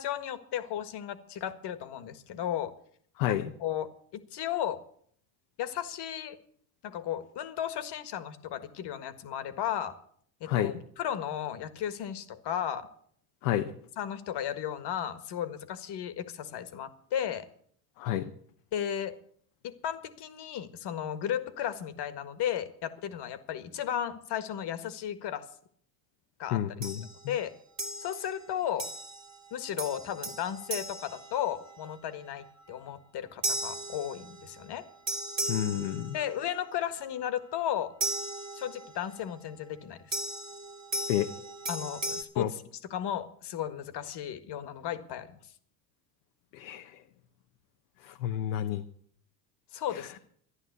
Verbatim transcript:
象によって方針が違ってると思うんですけど、はい。こう一応優しいなんかこう運動初心者の人ができるようなやつもあれば、えっと、はい、プロの野球選手とか、はい、さんの人がやるようなすごい難しいエクササイズもあって、はい、で一般的にそのグループクラスみたいなのでやってるのはやっぱり一番最初の優しいクラスがあったりするので、うん、そうするとむしろ多分男性とかだと物足りないって思ってる方が多いんですよね。うん、で上のクラスになると正直男性も全然できないです。えあのスポーツ選手とかもすごい難しいようなのがいっぱいあります。えー、そんなにそうです。